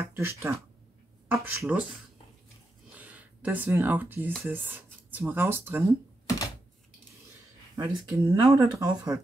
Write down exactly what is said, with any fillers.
praktisch der Abschluss. Deswegen auch dieses zum Raustrennen, weil das genau da drauf halt